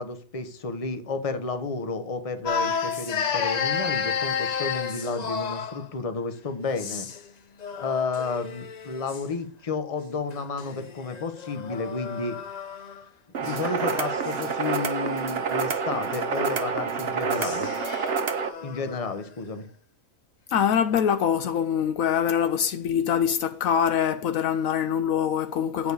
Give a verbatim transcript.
vado spesso lì o per lavoro o per il piacere di stare con i miei amici, e comunque sto in un villaggio, in una struttura dove sto bene. Eh, lavoricchio o do una mano per come possibile, quindi di solito passo così l'estate o le vacanze in generale. In generale, scusami. Ah, è una bella cosa comunque, avere la possibilità di staccare e poter andare in un luogo che comunque